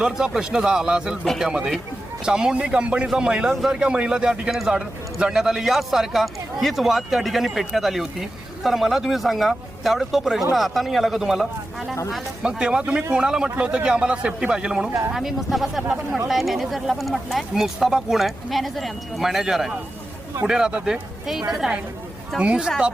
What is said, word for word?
चा प्रश्न झाला असेल डोक्यामध्ये, चामुंडी कंपनीचा महिलांसारख्या महिला त्या ठिकाणी जाड जाण्यात आली, यासारखा हीच वाद त्या ठिकाणी पेटण्यात आली होती. तर मला तुम्ही सांगा, त्यावेळेस तो प्रश्न आता नाही आला का तुम्हाला? मग तेव्हा तुम्ही कोणाला म्हटलं होतं की आम्हाला सेफ्टी पाहिजे म्हणून? आम्ही मुस्ताफा सरला पण म्हटलंय, मॅनेजरला पण म्हटलंय. मुस्ताफा कोण आहे? मॅनेजर आहे. मॅनेजर आहे. कुठे राहतात ते? मुस्ताफा